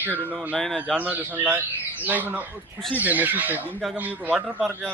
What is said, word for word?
नए नए जानवर ॾिसण लाइ इलाही माना ख़ुशी थिए महसूस थिए थी इन करे वाटर पार्क